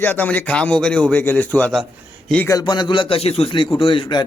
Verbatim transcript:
आता म्हणजे खांब वगैरे उभे केलेस तू, आता ही कल्पना तुला कशी सुचली, कुठे